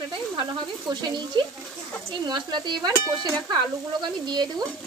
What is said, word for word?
মশলাটাই ভালোভাবে কষে নিয়েছি। এই মশলাতে এবার কষে রাখা আলুগুলোকে আমি দিয়ে দেবো।